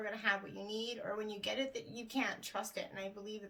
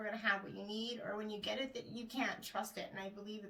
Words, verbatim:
going to have what you need, or when you get it that you can't trust it. And I believe that